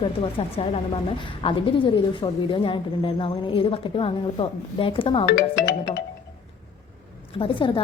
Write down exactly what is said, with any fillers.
എടുത്ത് കുറച്ച് അച്ചാറിടാന്ന് പറഞ്ഞ് അതിൻ്റെ ഒരു ചെറിയൊരു ഷോർട്ട് വീഡിയോ ഞാൻ ഇട്ടിട്ടുണ്ടായിരുന്നു. അങ്ങനെ ഈ ഒരു ബക്കറ്റ് വാങ്ങുമ്പോൾ ഇപ്പോൾ ബേക്കത്തെ മാവ് കുറച്ചിട്ടായിരുന്നു കേട്ടോ. അപ്പോൾ അത് ചെറുതായി